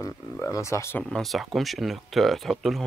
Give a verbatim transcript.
ما انصحكمش انك تحطوا لهم